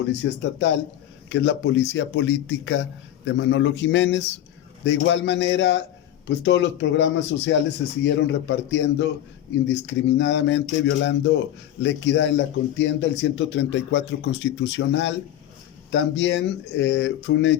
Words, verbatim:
Policía Estatal, que es la policía política de Manolo Jiménez. De igual manera, pues todos los programas sociales se siguieron repartiendo indiscriminadamente, violando la equidad en la contienda, el ciento treinta y cuatro constitucional. También eh, fue un hecho